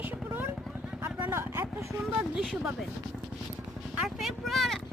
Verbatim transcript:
এসে পড়ুন, আপনারা এত সুন্দর দৃশ্য পাবেন। আর ফেব্রুয়ারি